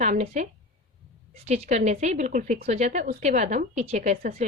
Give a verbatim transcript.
सामने से स्टिच करने से बिल्कुल फिक्स हो जाता है। उसके बाद हम पीछे का हिस्सा